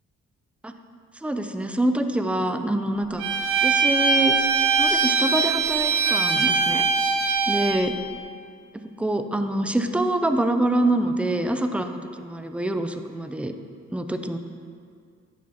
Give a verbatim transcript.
あ、そうですね。その時は、あの、なんか、私、その時スタバで働いてたんですね。で、やっぱこう、あの、シフトがバラバラなので、朝からの時もあれば夜遅くまでの時も